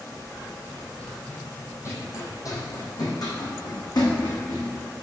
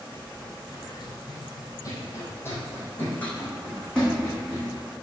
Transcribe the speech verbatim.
(no speech)